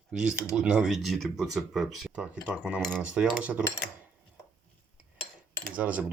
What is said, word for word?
Їсти будуть навіть діти, бо це пепсі. Так, і так вона в мене настоялася трохи. І зараз я буду